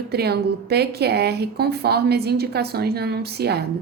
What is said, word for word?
o triângulo P Q R conforme as indicações no enunciado.